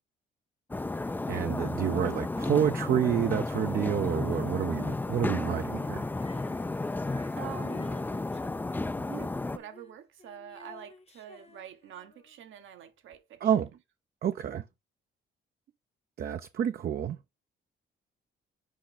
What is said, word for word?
And uh, do you write like poetry, that sort of deal, or what, what are we what are we writing here? Whatever works. Uh, I like to write nonfiction and I like to write fiction. Oh, okay. That's pretty cool.